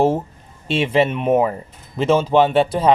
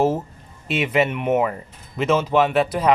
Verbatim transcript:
even more. We don't want that to happen.